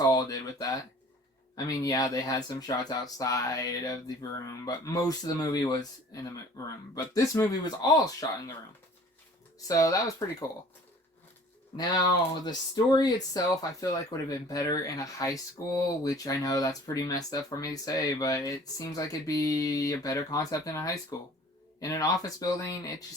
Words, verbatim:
all did with that. I mean, yeah, they had some shots outside of the room, but most of the movie was in the room. But this movie was all shot in the room. So that was pretty cool. Now, the story itself, I feel like would have been better in a high school, which I know that's pretty messed up for me to say, but it seems like it'd be a better concept in a high school. In an office building, it just